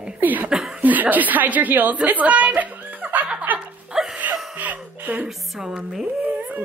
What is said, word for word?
Yeah. No. Just hide your heels. Just it's fine. They're so amazing.